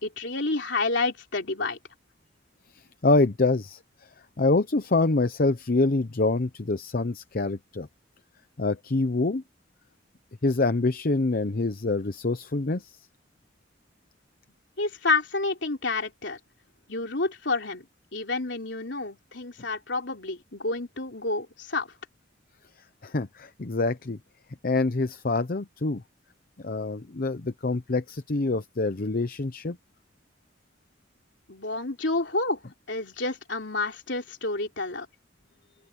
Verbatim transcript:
It really highlights the divide. Oh, it does. I also found myself really drawn to the son's character, uh, Ki Woo, his ambition and his uh, resourcefulness. He's fascinating character. You root for him even when you know things are probably going to go south. Exactly. And his father, too. Uh, the, the complexity of their relationship. Bong Joon-ho is just a master storyteller.